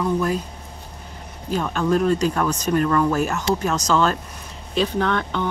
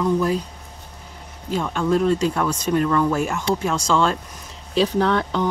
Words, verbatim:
wrong way. Y'all, I literally think I was filming the wrong way. I hope y'all saw it. If not, um